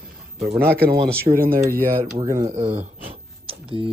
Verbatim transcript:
But we're not going to want to screw it in there yet. We're going to, uh, the